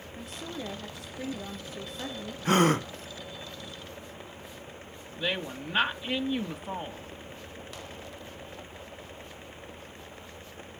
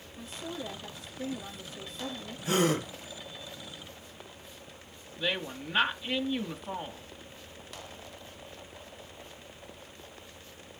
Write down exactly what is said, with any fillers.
Someday I have to spring it on the suddenly. They were not in uniform.